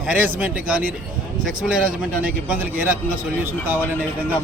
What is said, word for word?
harassment కానీ sexual harassment అనేక ఇబ్బందులకు ఏ రకంగా సొల్యూషన్ కావాలనే విధంగా